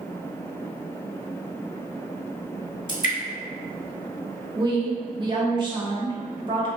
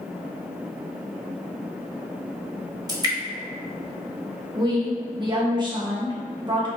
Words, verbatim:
We, the undersigned, brought